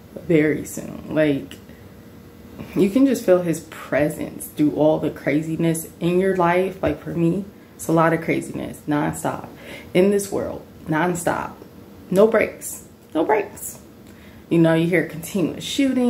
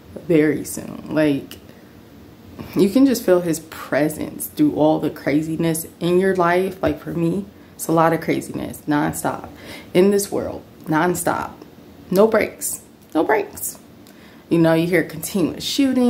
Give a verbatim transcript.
very soon. Like, you can just feel his presence through all the craziness in your life. Like, for me, it's a lot of craziness nonstop in this world, nonstop, no breaks, no breaks. You know, you hear continuous shooting.